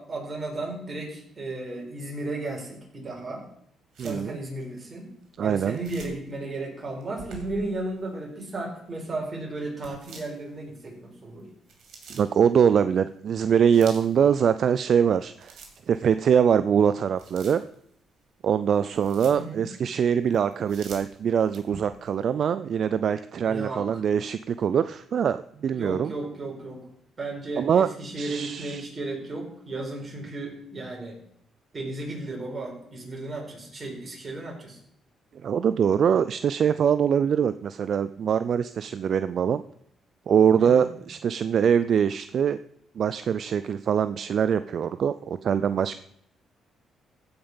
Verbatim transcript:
Adana'dan direkt e, İzmir'e gelsek bir daha. Hı. Zaten İzmir'desin. Yani Aynen. senin bir yere gitmene gerek kalmaz. İzmir'in yanında böyle bir saatlik mesafeli böyle tatil yerlerine gitsek nasıl olur? Bak o da olabilir. İzmir'in yanında zaten şey var. İşte Fethiye var, Muğla tarafları. Ondan Hı sonra hı. Eskişehir bile akabilir. Belki birazcık uzak kalır ama yine de belki trenle falan Yok. değişiklik olur. Ha, Yok bilmiyorum. yok yok yok. Bence Ama Eskişehir'e gitmeye hiç gerek yok. Yazın çünkü yani denize gidilir baba. İzmir'de ne yapacağız? Şey Eskişehir'de ne yapacağız? ya o da doğru. İşte şey falan olabilir bak mesela Marmaris'te şimdi benim babam. Hı. Orada işte şimdi ev değişti. Başka bir şekil falan bir şeyler yapıyor orada. Otelden başka